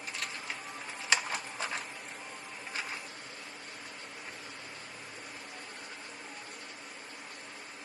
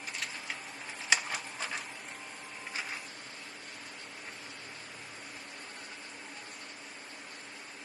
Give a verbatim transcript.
(no speech)